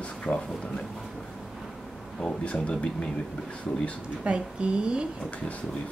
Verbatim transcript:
Crawford dan naik. Oh, di sana beat me slowly slowly. Baiki. Okay, slowly